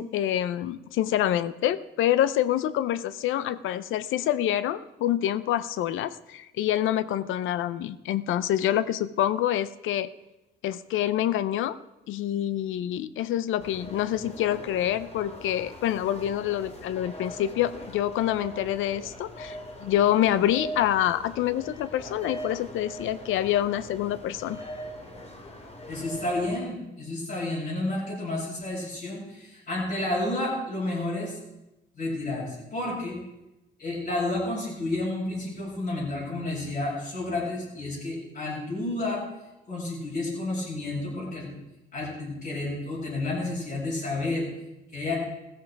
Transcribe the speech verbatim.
em, sinceramente, pero según su conversación, al parecer sí se vieron un tiempo a solas y él no me contó nada a mí. Entonces yo lo que supongo es que, es que él me engañó y eso es lo que no sé si quiero creer porque, bueno, volviendo a lo, de, a lo del principio, yo cuando me enteré de esto, yo me abrí a, a que me gusta otra persona y por eso te decía que había una segunda persona. Eso está bien, eso está bien. Menos mal que tomaste esa decisión. Ante la duda, lo mejor es retirarse, porque eh, la duda constituye un principio fundamental, como le decía Sócrates, y es que al tú dudar constituyes conocimiento, porque al, al querer o tener la necesidad de saber que haya